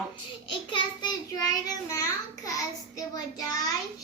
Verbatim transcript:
Because they dried them out because they would die.